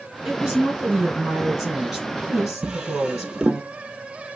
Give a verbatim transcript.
It was not that he admired so much the peace the girl was playing.